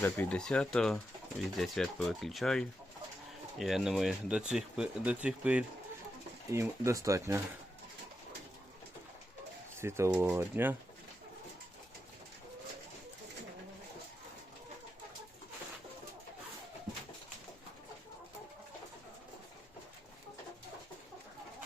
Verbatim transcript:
п'ятдесят, везде світ повиключаю. Я думаю, до цих, до цих пір їм достатньо світового дня.